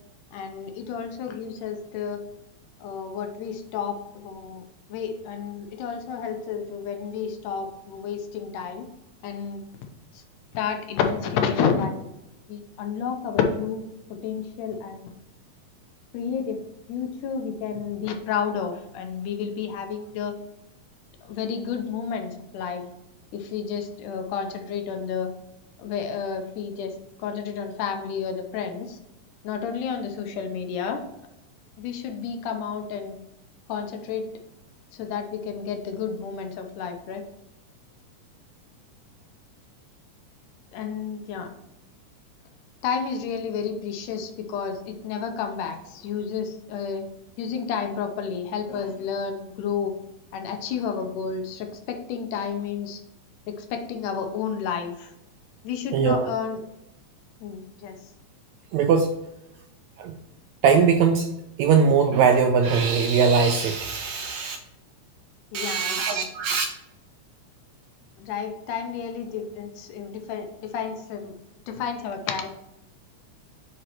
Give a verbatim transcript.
and it also gives us the uh, what we stop uh, wait, and it also helps us to when we stop wasting time and start investing in time, we unlock our true potential and create a future we can be proud of, and we will be having the very good moments of life if we just uh, concentrate on the whe- uh, if we just concentrate on family or the friends, not only on the social media. We should be come out and concentrate so that we can get the good moments of life, right? And yeah, time is really very precious because it never comes back. Uses uh, using time properly help us learn, grow, and achieve our goals. Respecting time means respecting our own life. We should not. Yeah, Uh, hmm, yes. because time becomes even more valuable when we realize it. Yeah, exactly. Right. Time really difference, define, defines um, defines our character.